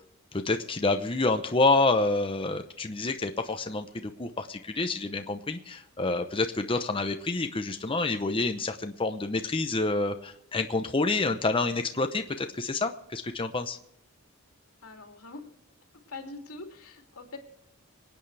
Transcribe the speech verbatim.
Peut-être qu'il a vu en toi, heu, tu me disais que tu avais pas forcément pris de cours particuliers, si j'ai bien compris. Heu, peut-être que d'autres en avaient pris et que justement, il voyait une certaine forme de maîtrise, heu, incontrôlée, un talent inexploité, peut-être que c'est ça? Qu'est-ce que tu en penses? Alors vraiment, pas du tout. En fait